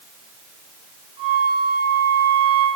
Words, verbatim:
(no speech)